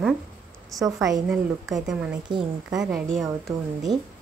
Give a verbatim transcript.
So final look అయితే మనకి ఇంకా రెడీ అవుతుంది.